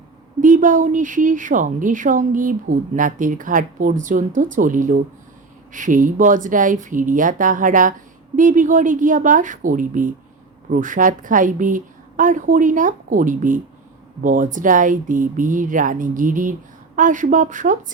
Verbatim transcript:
দিবা ও নিশি সঙ্গে সঙ্গে ভূতনাথের ঘাট পর্যন্ত চলিল। সেই বজরায় ফিরিয়া তাহারা দেবীগড়ে গিয়া বাস করিবে, প্রসাদ খাইবে আর হরিনাম করিবে। বজরায় দেবীর রানীগিরির আসবাব সব